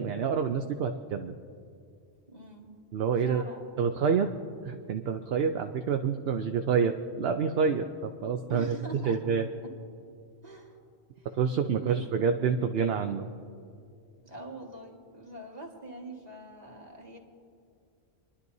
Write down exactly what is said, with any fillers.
يعني اقرب الناس ليكوا هتتجنن. اللي هو ايه ده؟ انت بتخيط؟ انت بتخيط على فكره ممكن مش بيخيط، لا بيخيط. طب خلاص تمام انت شايفاه. هتخشوا في نقاش بجد انتوا في غنى عنه. اه والله. ف- بس يعني فهي